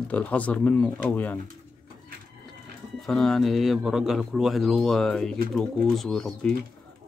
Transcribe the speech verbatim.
ده الحذر منه قوي يعني. فانا يعني ايه برجح لكل واحد اللي هو يجيب له جوز ويربيه